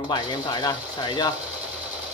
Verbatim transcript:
bảy anh em thấy này, thấy chưa?